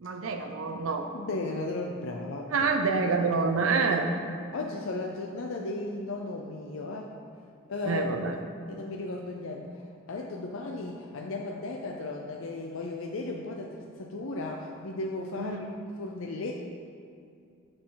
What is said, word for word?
Ma il Decathlon? No. Decathlon, brava. Ah, il Decathlon, eh. Oggi sono la giornata dei no nomi io, eh. Eh, Eh, vabbè. che non mi ricordo niente. Ha detto domani andiamo a Decathlon, che voglio vedere un po' di attrezzatura, mi devo fare un fornelletto.